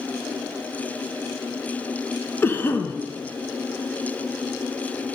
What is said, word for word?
(no speech)